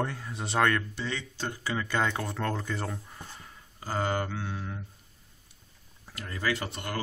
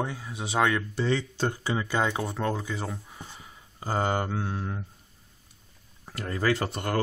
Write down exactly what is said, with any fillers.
Dus dan zou je beter kunnen kijken of het mogelijk is om... Um, ja, je weet wat er